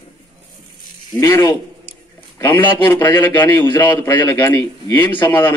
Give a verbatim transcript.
మీరు కమలాపూర్ ప్రజలకు గాని హుజరాబాద్ ప్రజలకు గాని ఏం సమాధానం